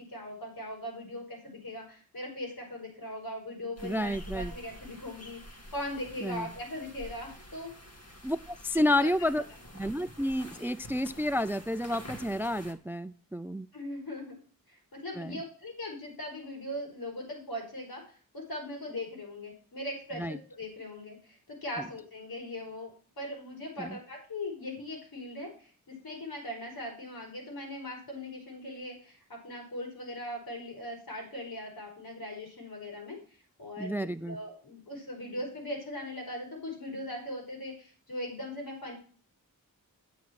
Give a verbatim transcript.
क्या होगा क्या होगा, वीडियो कैसे दिखेगा, मेरा फेस कैसा दिख रहा होगा, वीडियो में मैं राइट, राइट, वैसे कैसे दिखूँगी, कौन देखेगा, राइट। कैसे दिखेगा? तो वो सिनेरियो बदल रहता है ना कि एक स्टेज फ़ियर आ जाता है जब आपका चेहरा आ जाता है, तो मतलब ये राइट, होता है कि अब जितना भी वीडियो लोगों तक पहुँचेगा, वो सब मेरे को देख रहे होंगे, मेरे एक्सप्रेशन को राइट, देख रहे होंगे, तो क्या राइट, सोचेंगे ये वो। पर मुझे पता करेक्ट, था कि यही एक फ़ील्ड है, जिसमें कि मैं करना चाहती हूँ आगे, तो मैंने मास कम्युनिकेशन के लिए अपना कोर्स वगैरह कर लि अ, स्टार्ट कर लिया था अपना ग्रेजुएशन वगैरह में। और वेरी गुड। अ, उस वीडियोज़ पे भी अच्छा जाने लगा था, तो कुछ वीडियोज़ ऐसे होते थे, जो एकदम से मैं फन